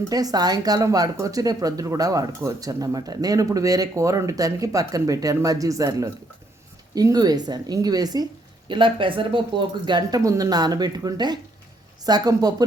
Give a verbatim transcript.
అంటే సాయంకాలం వాడుకోవచ్చు, రేపు ప్రొద్దున కూడా వాడుకోవచ్చు అన్నమాట. నేను ఇప్పుడు వేరే కూర వండటానికి పక్కన పెట్టాను. మజ్జిగ సారిలోకి ఇంగు వేసాను. ఇంగు వేసి ఇలా పెసరపప్పు ఒక గంట ముందు నానబెట్టుకుంటే సగం పప్పు